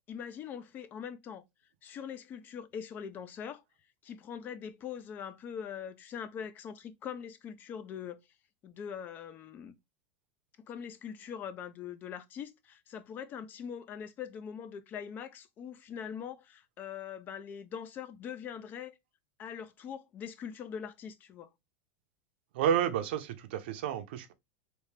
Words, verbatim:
imagine, on le fait en même temps sur les sculptures et sur les danseurs, qui prendraient des poses un peu, euh, tu sais, un peu excentriques, comme les sculptures de... de euh, comme les sculptures euh, ben, de, de l'artiste. Ça pourrait être un petit mo un espèce de moment de climax où finalement euh, ben, les danseurs deviendraient à leur tour des sculptures de l'artiste, tu vois. Ouais, ouais, bah ça, c'est tout à fait ça. En plus,